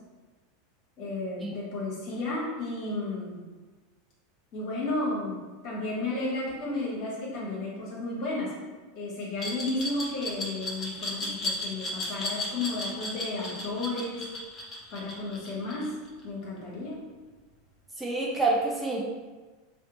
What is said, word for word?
eh, de poesía y, y bueno, también me alegra que me digas que también hay cosas muy buenas. Eh, sería lindísimo que, que me pasaras como datos de autores para conocer más, me encantaría. Sí, claro que sí.